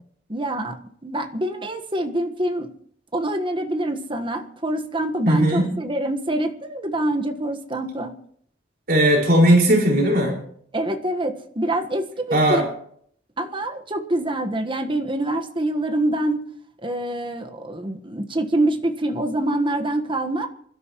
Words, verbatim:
Ya ben, benim en sevdiğim film, onu önerebilirim sana. Forrest Gump'ı Hı ben hı. çok severim. Seyrettin mi daha önce Forrest Gump'ı? Ee, Tom Hanks'in filmi değil mi? Evet, evet. Biraz eski bir film Aa, ama çok güzeldir. Yani benim üniversite yıllarımdan e, çekilmiş bir film. O zamanlardan kalma.